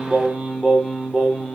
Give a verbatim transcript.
bom bom bom.